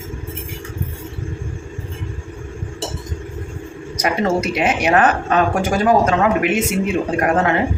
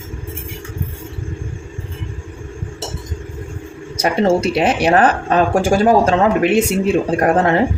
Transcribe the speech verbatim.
சட்டுன்னு ஊற்றிட்டேன். ஏன்னா கொஞ்சம் கொஞ்சமாக ஊற்றினோம்னா அப்படி வெளியே சிந்திடும். அதுக்காக தான் நான்